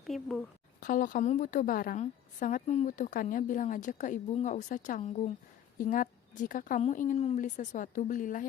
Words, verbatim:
Ibu. Kalau kamu butuh barang, sangat membutuhkannya, bilang aja ke ibu, nggak usah canggung. Ingat, jika kamu ingin membeli sesuatu, belilah yang